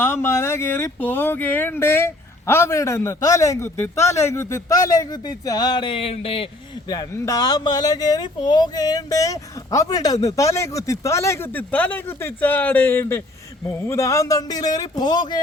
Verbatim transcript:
ആ മല കയറി പോകേണ്ടേ, അവിടെ നിന്ന് തലയും കുത്തി തലയും കുത്തി തലയും കുത്തി ചാടേണ്ടേ. രണ്ടാം മല കയറി പോകേണ്ടേ, അവിടെ നിന്ന് തലയും കുത്തി തലയും കുത്തി തലയും കുത്തി ചാടേണ്ടേ. മൂന്നാം തണ്ടിലേറി പോകേ